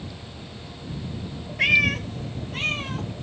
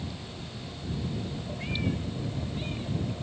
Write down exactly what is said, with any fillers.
(no speech)